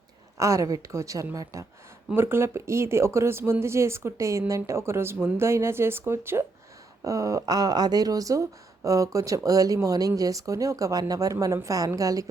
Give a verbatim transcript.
ఆరబెట్టుకోవచ్చు అనమాట. మురుకుల ఇది ఒకరోజు ముందు చేసుకుంటే ఏంటంటే ఒకరోజు ముందు అయినా చేసుకోవచ్చు, అదే రోజు కొంచెం ఎర్లీ మార్నింగ్ చేసుకొని ఒక వన్ అవర్ మనం ఫ్యాన్ గాలికి